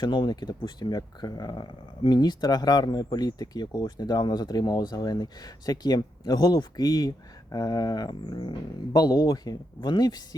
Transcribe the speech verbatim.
чиновники, допустим, як міністр аграрної політики, якогось недавно затримав Зелений, всякі головки, балоги, вони всі